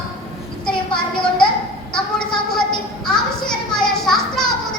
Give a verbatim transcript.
ഇത്രയും പറഞ്ഞുകൊണ്ട് നമ്മുടെ സമൂഹത്തിൽ ആവശ്യകരമായ ശാസ്ത്രാവബോധം